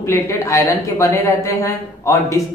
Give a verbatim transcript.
plated iron के बने रहते हैं और